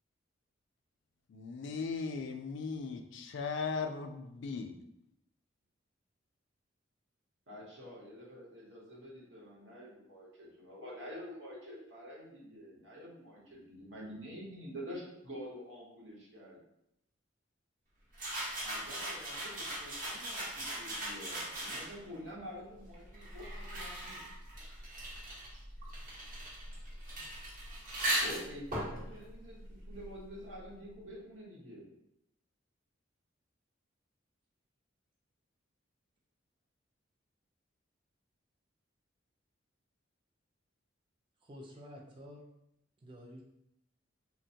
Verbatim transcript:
نمیچربی. بچه ها یه دقیقه اجازه بدید به من. نه رو مایکتون آقا، نه رو مایکت فرنگ دیگه، نه رو مایکت دیگه. مگه نمیبینی داداش گادو آمبولش کردی؟ عجب آدمای بسیاری هستی جدی ها. اینا اصلا کلا براتون مهم نیست. بابا ایتیمتون نمیذاری تو طول بازی بس الان دیکو بخونه دیگه. خسرو عطار، داریوش